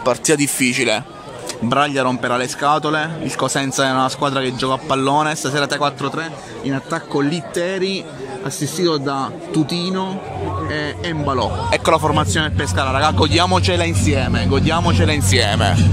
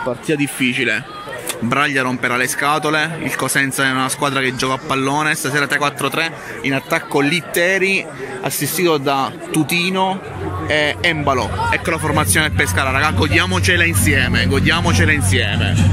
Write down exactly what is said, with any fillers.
Partita difficile. Braglia romperà le scatole. Il Cosenza è una squadra che gioca a pallone. Stasera tre quattro tre. In attacco Litteri, assistito da Tutino e Embalo. Ecco la formazione del Pescara, raga. Godiamocela insieme. Godiamocela insieme.